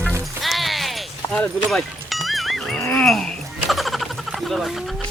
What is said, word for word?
আরে দুলো ভাই দুলো ভাই